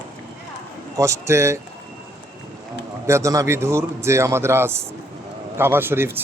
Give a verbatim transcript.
কষ্টে বেদনা বিধুর যে আমাদের আজ কাবা শরীফ